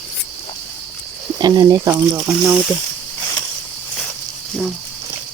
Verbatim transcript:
อันนั้นในสองดอกอันเน่าเด้อเนาะ